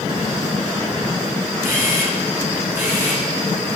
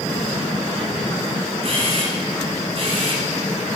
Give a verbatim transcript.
(no speech)